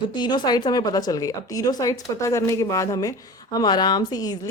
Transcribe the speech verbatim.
तो तीनों साइड्स हमें पता चल गई। अब तीनों साइड्स पता करने के बाद हमें हम आराम से ईजिली